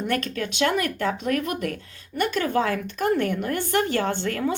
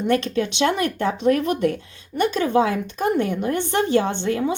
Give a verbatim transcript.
некип'яченої теплої води. Накриваємо тканиною, зав'язуємо,